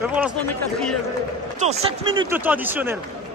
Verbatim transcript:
Pour l'instant, on est quatrième. Attends, sept minutes de temps additionnel.